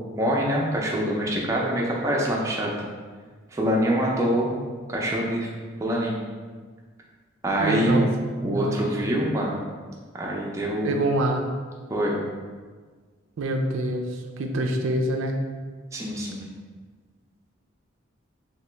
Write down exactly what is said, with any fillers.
morre, né? O cachorro domesticado, meio que aparece lá no chat. Fulaninho matou o cachorro de fulaninho. Aí Nossa, o outro viu, mano. Aí deu. pegou um lado. Foi. Meu Deus, que tristeza, né? Sim, sim.